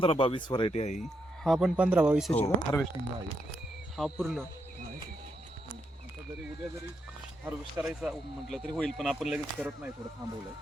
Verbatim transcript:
पंधरा बावीस व्हरायटी आहे. हा पण पंधरा बावीस हार्वेस्टिंगला आहे. हा पूर्ण आता जरी उद्या जरी हार्वेस्ट करायचा म्हटलं तरी होईल, पण आपण लगेच करत नाही, थोडं थांबवलंय.